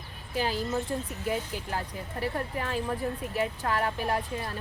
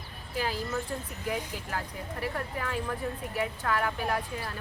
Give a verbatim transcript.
કે emergency gate કેટલા છે. ખરેખર ત્યાં ઇમરજન્સી ગેટ ચાર આપેલા છે અને